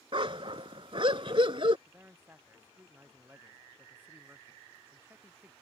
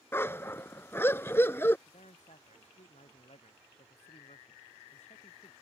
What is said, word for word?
Darren Sacker is scrutinizing ledgers like a city merchant and checking figures.